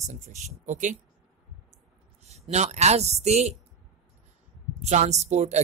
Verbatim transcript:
concentration. Okay. Now, as they transport